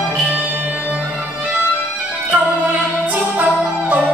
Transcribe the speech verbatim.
(no speech)